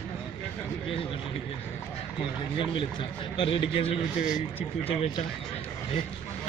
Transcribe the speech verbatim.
विളിച്ച കൂട്ടി വെച്ച